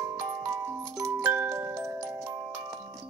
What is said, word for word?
(no speech)